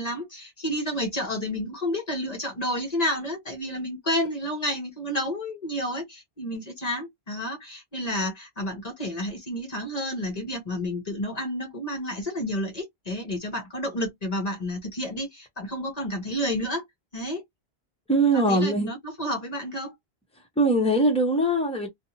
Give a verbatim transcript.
lắm. Khi đi ra ngoài chợ rồi mình cũng không biết là lựa chọn đồ như thế nào nữa, tại vì là mình quen thì lâu ngày mình không có nấu nhiều ấy, thì mình sẽ chán. Đó, nên là, à, bạn có thể là hãy suy nghĩ thoáng hơn là cái việc mà mình tự nấu ăn nó cũng mang lại rất là nhiều lợi ích, đấy, để cho bạn có động lực để mà bạn, à, thực hiện đi, bạn không có còn cảm thấy lười nữa. Đấy, Ừm, bạn thấy ờ, là mình nó có phù hợp với bạn không? Mình thấy là đúng đó, tại vì